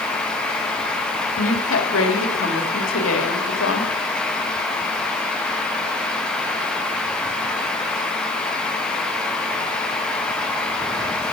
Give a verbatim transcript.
And you've kept ready to come with me today, John.